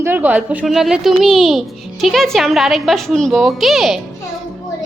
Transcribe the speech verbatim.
সুন্দর গল্প শোনালে তুমি। ঠিক আছে, আমরা আরেকবার শুনবো। ওকে।